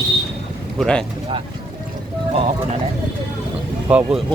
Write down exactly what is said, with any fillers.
ผู้ใดอ๋อคนนั้นแหละพอ